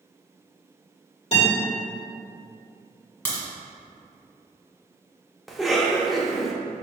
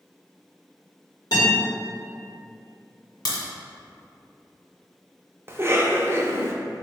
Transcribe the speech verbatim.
(no speech)